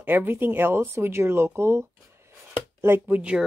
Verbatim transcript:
everything else with your local, like with your